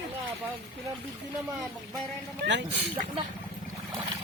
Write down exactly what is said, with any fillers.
Pag pinambid din naman, magbayran naman. Nang,